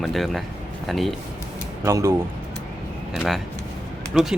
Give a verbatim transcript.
เหมือนเดิมนะอันนี้ลองดูเห็นไหมรูปที่